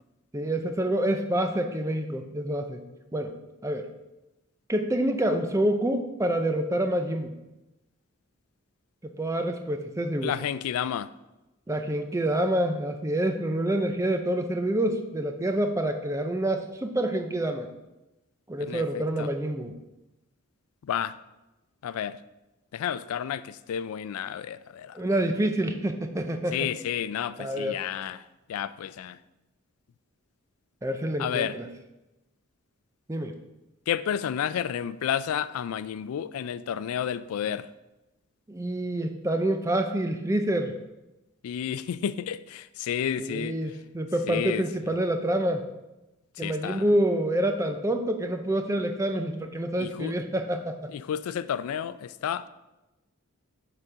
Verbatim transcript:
Sí, ese es algo, es base aquí en México, es base. Bueno, a ver. ¿Qué técnica usó Goku para derrotar a Majin Buu? Te puedo dar respuestas, ¿eh? Si La gusta. Genkidama. La Genkidama, así es, reunió la energía de todos los seres vivos de la Tierra para crear una super Genkidama. Con eso En derrotaron a efecto. Majin Buu. Va. A ver. Déjame buscar una que esté buena. A ver, a ver, a ver. Una difícil. Sí, sí, no, pues A sí, ver, ya. Ya, pues ya. a ver si la A ver. encuentras. Dime. ¿Qué personaje reemplaza a Majin Buu en el torneo del poder? Y está bien fácil, Freezer. Y sí, sí, Y fue parte sí, sí, principal de la trama. Que sí Majin está. Buu era tan tonto que no pudo hacer el examen porque no sabe Y, ju- escribir. y justo ese torneo está